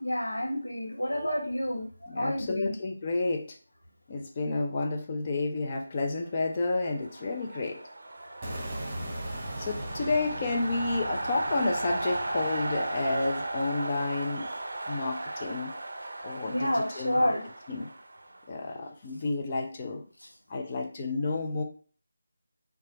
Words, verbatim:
Yeah, I'm great. What about you? How has been? Absolutely great. It's been a wonderful day. We have pleasant weather and it's really great. So today can we uh, talk on a subject called as online marketing or Yeah, digital sure. marketing? Uh, we would like to I'd like to know more